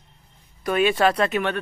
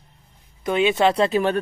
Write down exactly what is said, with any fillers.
तो ये चाचा की मदद